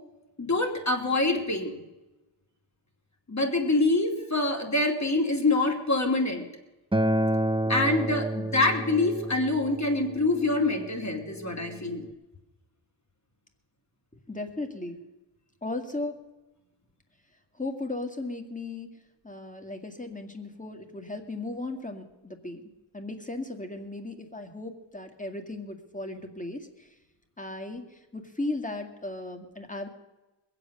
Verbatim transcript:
don't avoid pain, but they believe uh, their pain is not permanent. And uh, that belief alone can improve your mental health, is what I feel. Definitely. Also, hope would also make me, uh, like I said, mentioned before, it would help me move on from the pain and make sense of it. And maybe if I hope that everything would fall into place, I would feel that, uh, and I